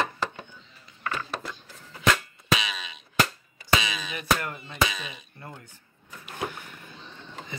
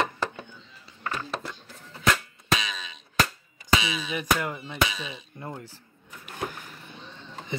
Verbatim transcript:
See, that's how it makes that noise.